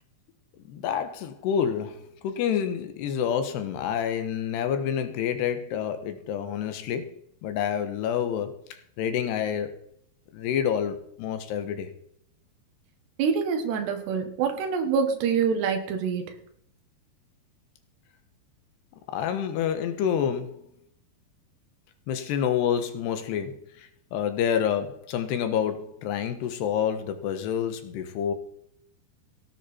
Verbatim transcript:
That's cool. Cooking is awesome. I never been a great at uh, it uh, honestly, but I love uh, reading. I read almost every day. Reading is wonderful. What kind of books do you like to read? I'm uh, into mystery novels mostly. Uh, there uh, something about trying to solve the puzzles before